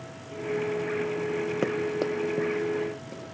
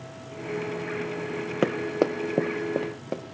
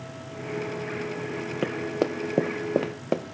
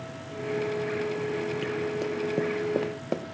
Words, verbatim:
(no speech)